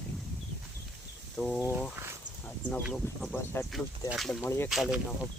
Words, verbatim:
તો આજના બ્લોગમાં બસ આટલું જ. તે આપણે મળીએ કાલે નવા